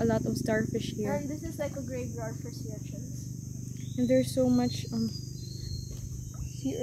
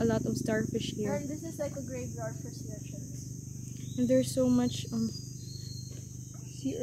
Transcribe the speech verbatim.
a lot of starfish here. Right, this is like a graveyard for sea urchins. And there's so much um